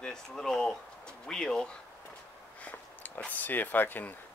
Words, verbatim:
this little wheel. Let's see if I can